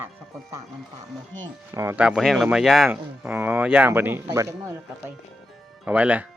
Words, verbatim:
ตากสกุลตากมันตากหมูแห้งอ๋อตากหมูแห้งเรามาย่างอ๋อย่างแบบนี้บัดเอาไว้เลย